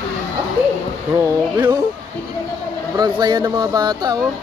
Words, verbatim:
Grabe oh. Sobrang saya ng mga bata oh.